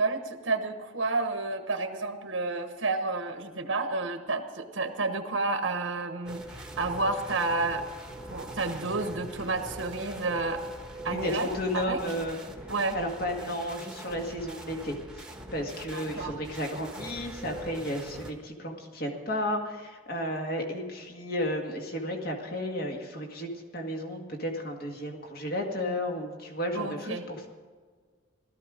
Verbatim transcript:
T'as de quoi, euh, par exemple, euh, faire, euh, je sais pas, euh, t'as, t'as, t'as de quoi euh, avoir ta, ta dose de tomates cerises euh, annuelle. Être autonome. Euh, ouais. Alors pas non, juste sur la saison d'été. Parce qu'il faudrait que j'agrandisse, après il y a des petits plants qui ne tiennent pas, euh, et puis euh, c'est vrai qu'après euh, il faudrait que j'équipe ma maison, peut-être un deuxième congélateur, ou tu vois, le genre oh, okay. de choses pour